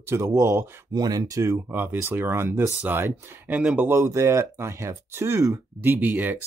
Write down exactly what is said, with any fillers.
to the wall. One and two, obviously, are on this side. And then below that, I have two D B X